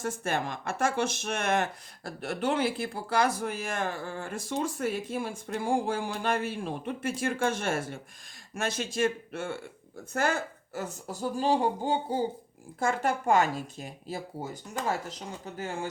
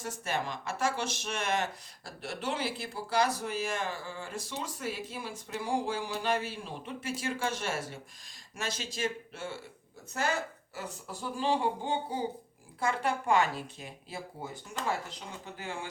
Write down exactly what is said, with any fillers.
система, а також дом, який показує ресурси, які ми спрямовуємо на війну. Тут п'ятірка жезлів. Значить, це з одного боку карта паніки якоїсь. Ну, давайте, що ми подивимося.